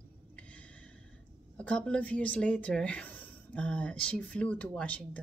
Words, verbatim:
A couple of years later, uh, she flew to Washington.